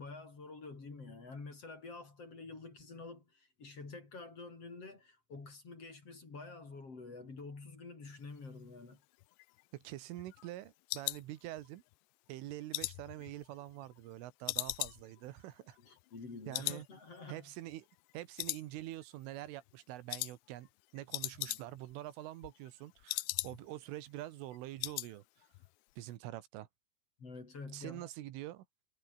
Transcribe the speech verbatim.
Bayağı zor oluyor değil mi ya? Yani mesela bir hafta bile yıllık izin alıp işe tekrar döndüğünde o kısmı geçmesi bayağı zor oluyor ya. Bir de otuz günü düşünemiyorum yani. Kesinlikle ben de bir geldim. elli elli beş tane mail falan vardı böyle, hatta daha fazlaydı. Yani hepsini hepsini inceliyorsun, neler yapmışlar ben yokken, ne konuşmuşlar, bunlara falan bakıyorsun. O, o süreç biraz zorlayıcı oluyor bizim tarafta. Evet evet. Senin ya. Nasıl gidiyor?